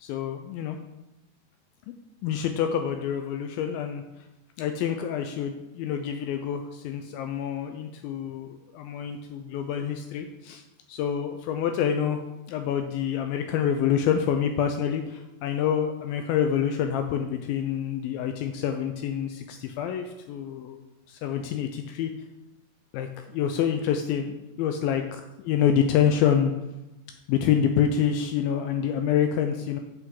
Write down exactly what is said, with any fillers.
So, you know, we should talk about the revolution, and I think I should, you know, give it a go since I'm more into I'm more into global history. So from what I know about the American Revolution, for me personally, I know American Revolution happened between the I think seventeen sixty-five to seventeen eighty-three. Like it was so interesting. It was like, you know, the tension between the British, you know, and the Americans, you know.